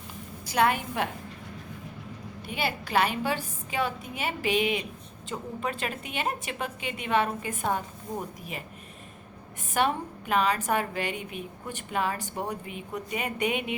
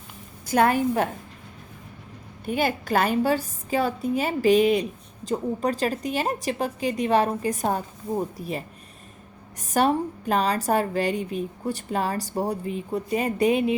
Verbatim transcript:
Climber, ठीक है। Climbers क्या होती हैं? बेल, जो ऊपर चढ़ती है ना चिपक के दीवारों के साथ, वो होती है। Some plants are very weak, कुछ प्लांट्स बहुत वीक होते हैं। They need